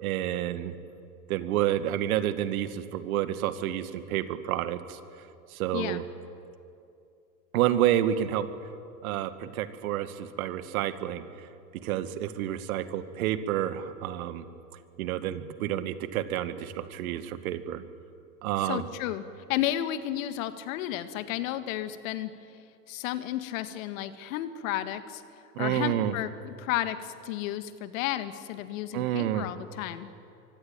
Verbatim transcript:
and than wood. I mean, other than the uses for wood, it's also used in paper products. Yeah. So one way we can help uh, protect forests is by recycling, because if we recycle paper, um, you know, then we don't need to cut down additional trees for paper. So Um, true. And maybe we can use alternatives. Like I know there's been some interest in like hemp products or hemp mm, for products to use for that instead of using paper all mm. the time.